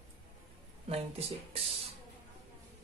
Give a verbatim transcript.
ninety-six.